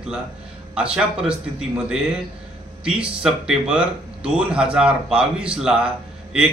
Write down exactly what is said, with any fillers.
अशा परिस्थितीमध्ये तीस सप्टेंबर दोन हजार बावीस ला